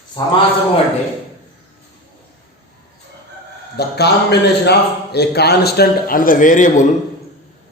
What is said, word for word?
సమాసము అంటే the combination of a constant and the variable